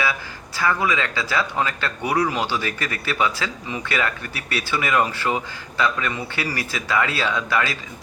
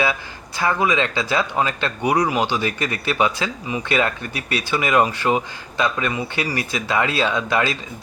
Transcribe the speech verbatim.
ছাগলের একটা জাত, অনেকটা গরুর মতো দেখতে দেখতে পাচ্ছেন। মুখের আকৃতি, পেছনের অংশ, তারপরে মুখের নিচে দাড়ি দাড়ির